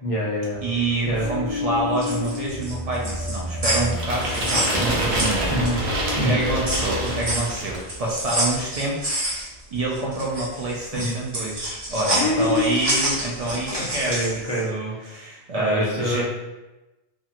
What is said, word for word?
Yeah, yeah, yeah. E Yeah. fomos lá à loja uma vez e o meu pai disse, não, espera um bocado, o que é que aconteceu? O que é que aconteceu? Passaram uns tempos e ele comprou uma PlayStation dois. Ora, então aí, então aí, Incrível. Ah, Isso-